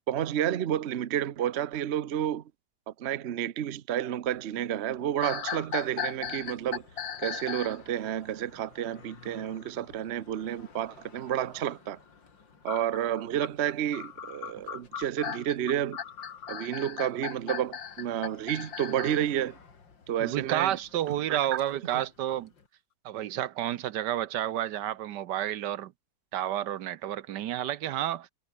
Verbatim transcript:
पहुंच गया है, लेकिन बहुत लिमिटेड में पहुंचा। तो ये लोग जो अपना एक नेटिव स्टाइल लोग का जीने का है, वो बड़ा अच्छा लगता है देखने में, कि मतलब कैसे लोग रहते हैं, कैसे खाते हैं पीते हैं, उनके साथ रहने बोलने बात करने में बड़ा अच्छा लगता है। और मुझे लगता है कि जैसे धीरे धीरे अब इन लोग का भी मतलब अब रीच तो बढ़ ही रही है, तो ऐसे में विकास तो हो ही रहा होगा। विकास तो अब ऐसा कौन सा जगह बचा हुआ है जहाँ पे मोबाइल और टावर और नेटवर्क नहीं है। हालांकि हाँ,